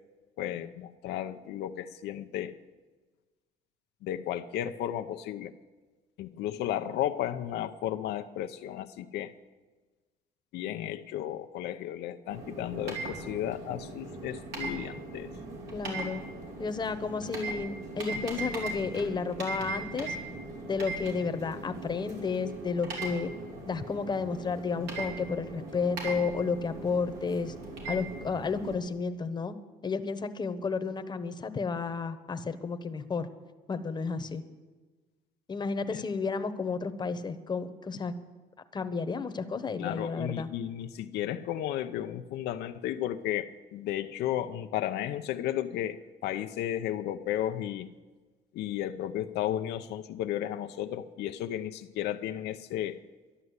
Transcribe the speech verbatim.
pues, mostrar lo que siente de cualquier forma posible. Incluso la ropa es una forma de expresión, así que bien hecho, colegio. Le están quitando electricidad a sus estudiantes. Claro. Y, o sea, como si ellos piensan como que, hey, la ropa va antes de lo que de verdad aprendes, de lo que das como que a demostrar, digamos, como que por el respeto o lo que aportes a los, a los conocimientos, ¿no? Ellos piensan que un color de una camisa te va a hacer como que mejor, cuando no es así. Imagínate si viviéramos como otros países, como, o sea, cambiaría muchas cosas, diría yo, Claro, la y, verdad. ni y ni siquiera es como de que un fundamento, y porque de hecho mm, para nadie es un secreto que países europeos y, y el propio Estados Unidos son superiores a nosotros, y eso que ni siquiera tienen ese,